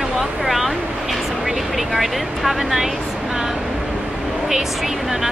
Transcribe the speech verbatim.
Walk around in some really pretty gardens, have a nice um, pastry, even though not